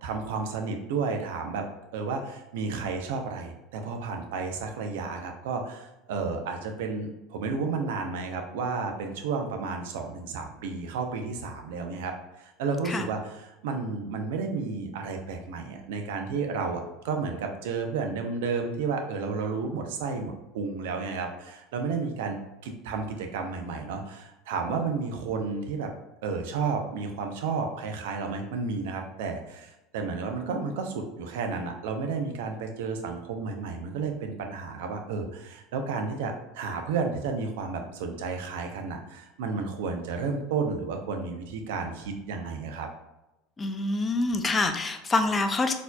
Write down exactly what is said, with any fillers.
ทำความสนิทด้วยถามแบบเออว่ามีใครชอบอะไรแต่พอผ่านไปสักระยะครับก็เอ่ออาจจะเป็นผมไม่รู้ว่ามันนานไหมครับว่าเป็นช่วงประมาณสองถึงสามปีเข้าปีที่สามแล้วเนี่ยครับแล้วเราก็รู้ค่ะสึกว่ามันมันไม่ได้มีอะไรแปลกใหม่อะในการที่เราอะก็เหมือนกับเจอเพื่อนเดิมๆที่ว่าเออเราเรารู้หมดไส้หมดพุงแล้วเนี่ยครับเราไม่ได้มีการกิจทำกิจกรรมใหม่ๆเนาะถามว่ามันมีคนที่แบบเอ่อชอบมีความชอบคล้ายๆเราไหมมันมีนะครับแต่ แต่เหมือนกับว่ามันก็มันก็สุดอยู่แค่นั้นน่ะเราไม่ได้มีการไปเจอสังคมใหม่ๆมันก็เลยเป็นปัญหาครับว่าเออแล้วการที่จะหาเพื่อนที่จะมีความแบบสนใจคล้ายกันน่ะมันมันควรจะเริ่มต้นหรือว่าควรมีวิธีการคิดยังไงอะครับอืมค่ะฟังแล้วเข้า